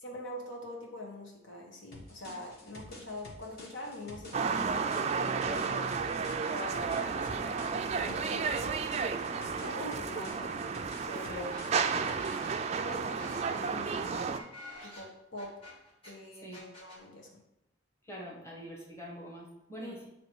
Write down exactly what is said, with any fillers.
siempre me ha gustado todo tipo de música en sí. O sea, no he escuchado, cuando escuchaba mi música... What are you doing? What are you doing? What are you doing? Tipo pop, eh, sí. No, y eso. Claro, a diversificar un poco más. Bueno,